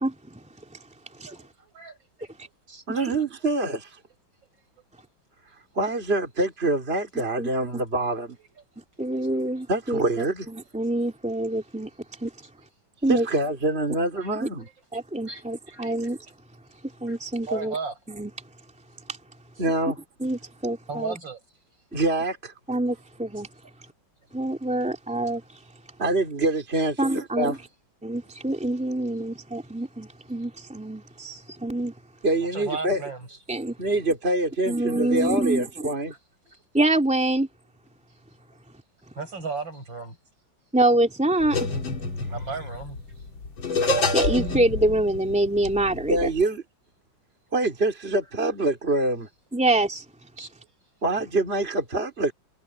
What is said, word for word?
What is this? Why is there a picture of that guy down on the bottom? That's weird. This guy's in another room. No. Jack? I didn't get a chance to bounce. Two Indian women sat in the afternoon silence. Yeah, you need to pay. You need to pay attention to the audience, Wayne. Yeah, Wayne. This is Autumn's room. No, it's not. Not my room. Yeah, you created the room and then made me a moderator. Yeah, you. Wait, this is a public room. Yes. Why'd you make a public?